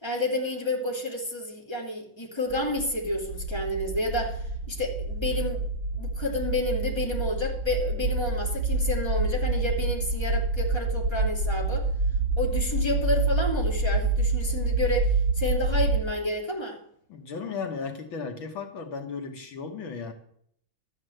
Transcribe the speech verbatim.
elde edemeyince böyle başarısız, yani yıkılgan mı hissediyorsunuz kendinizde? Ya da işte benim, bu kadın benim de benim olacak, be, benim olmazsa kimsenin olmayacak. Hani ya benimsin ya, ya kara toprağın hesabı. O düşünce yapıları falan mı oluşuyor? Erkek düşüncesine göre senin daha iyi bilmen gerek ama. Canım yani erkekler erkeğe fark var. Bende öyle bir şey olmuyor ya.